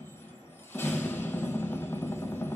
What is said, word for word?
(no speech)